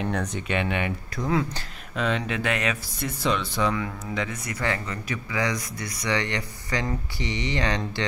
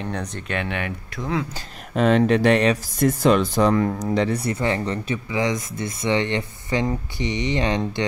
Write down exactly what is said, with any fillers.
minus you can add two, and the F six also, um, that is if I am going to press this uh, F N key and uh,